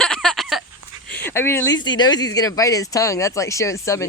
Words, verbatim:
I mean, at least he knows he's gonna bite his tongue. That's like shows some